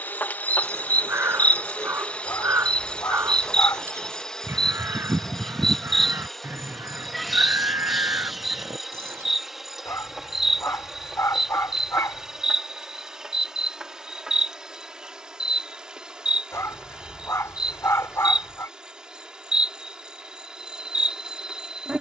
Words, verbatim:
(no speech)